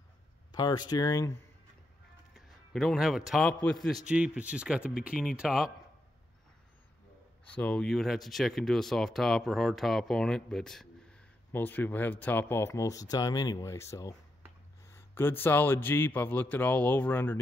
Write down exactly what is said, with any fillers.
Power steering. We don't have a top with this Jeep. It's just got the bikini top. So you would have to check and do a soft top or hard top on it, but most people have the top off most of the time anyway. So good solid Jeep. I've looked it all over underneath.